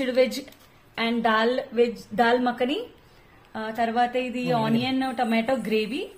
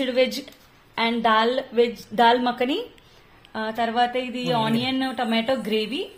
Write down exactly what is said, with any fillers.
veg and dal veg dal makhani, తర్వాత ఇది onion tomato gravy,